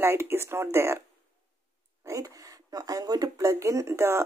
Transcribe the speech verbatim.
light is not there, right? Now I am going to plug in the